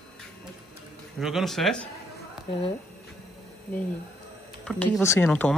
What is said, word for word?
Jogando C S? Uhum. E aí? Por que você não toma?